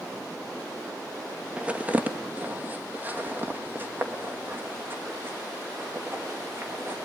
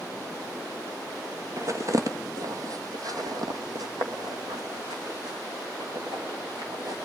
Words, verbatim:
(no speech)